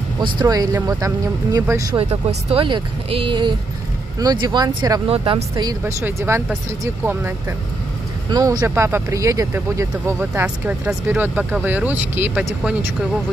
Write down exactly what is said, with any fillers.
устроили мы там небольшой такой столик, и, ну, диван все равно, там стоит большой диван посреди комнаты. Ну, уже папа приедет и будет его вытаскивать, разберет боковые ручки и потихонечку его вытащит.